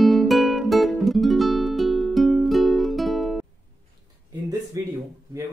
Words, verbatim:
In this video, we are